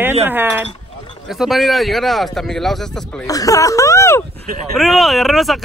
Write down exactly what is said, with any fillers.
In the hand. Estas van a ir a llegar hasta Miguel Aos, estas playas. Primo, ya arriba